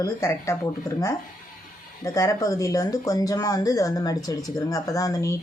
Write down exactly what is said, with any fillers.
கரெக்டாக போட்டுக்கிறோங்க. இந்த கரை பகுதியில் வந்து கொஞ்சமாக வந்து இதை வந்து மடித்து அடிச்சுக்கிறோங்க. அப்போ தான் வந்து நீட்